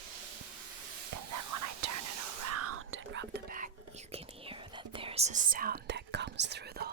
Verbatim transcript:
And then when I turn it around and rub the back, you can hear that there's a sound that comes through the